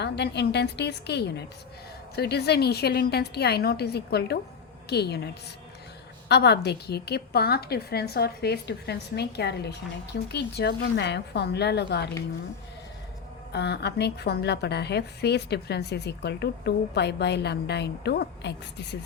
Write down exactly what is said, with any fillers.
then intensity is k units. So it is the initial intensity I naught is equal to k units. अब आप देखिए कि path difference और phase difference में क्या relation है, क्योंकि जब मैं फॉर्मूला लगा रही हूँ, आपने एक फॉर्मूला पढ़ा है phase difference is equal to to pi by lambda into x, this is